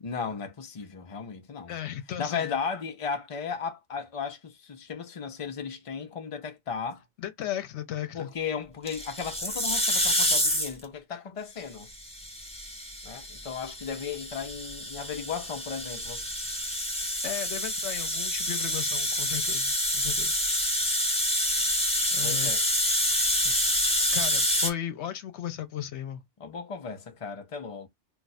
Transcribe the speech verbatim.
Não, não é possível, realmente não. É, então, Na assim, verdade, é até a- a- eu acho que os sistemas financeiros eles têm como detectar, detecta, detecta. porque, é um, porque aquela conta não recebe aquela quantidade de dinheiro. Então, o que é que está acontecendo? Né? Então, eu acho que deve entrar em, em averiguação, por exemplo. É, deve entrar em algum tipo de averiguação, com certeza. Com certeza. Pois É, é. cara, foi ótimo conversar com você, irmão. Uma boa conversa, cara. Até logo.